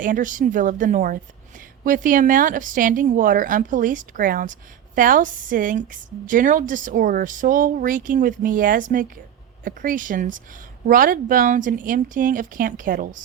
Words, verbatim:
Andersonville of the North. With the amount of standing water, unpoliced grounds, foul sinks, general disorder, soil reeking with miasmic accretions, rotted bones, and emptying of camp kettles.